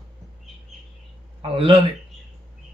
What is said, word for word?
I love it.